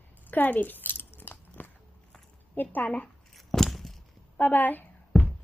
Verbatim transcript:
Crybabies. Bir tane. Bye bye.